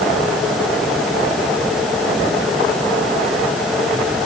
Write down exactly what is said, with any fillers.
(no speech)